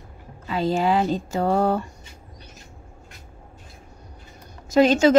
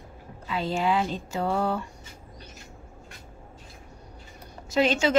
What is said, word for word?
Ayan, ito. So, ito